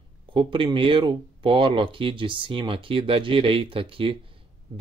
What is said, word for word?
com o primeiro polo aqui de cima, aqui da direita, aqui